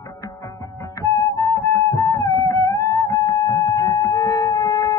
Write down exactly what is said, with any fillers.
(no speech)